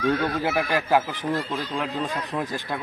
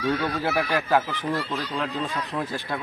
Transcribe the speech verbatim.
দুর্গাপূজাটাকে একটা আকর্ষণীয় করে তোলার জন্য সবসময় চেষ্টা